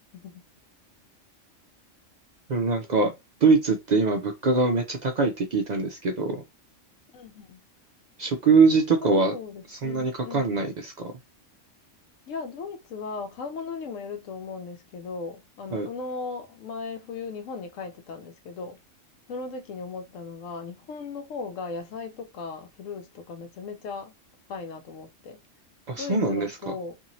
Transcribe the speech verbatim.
でもなんか、ドイツって今物価がめっちゃ高いって聞いたんですけど、うんうん。食事とかはそうですね。そんなにかかんうん。ないですか？いや、ドイツは買うものにもよると思うんですけど、あの、こはい。の前冬日本に帰ってたんですけど、その時に思ったのが、日本の方が野菜とかフルーツとかめちゃめちゃ高いなと思って。あ、ドイツだそうなんですか。と、